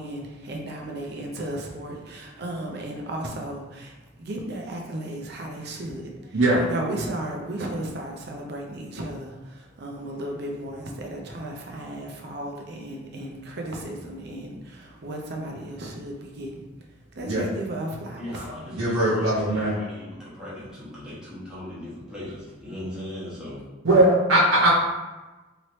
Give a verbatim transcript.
and, and dominate into the sport, um, and also getting their accolades how they should. Yeah. You know, we start, we should start celebrating each other um, a little bit more instead of trying to find fault and, and criticism in what somebody else should be getting. Let's yeah. just give her a flowers. Yeah. Give her a flowers, man. Compare them two, because they two totally different players. You know what I'm saying? So. Well, I, I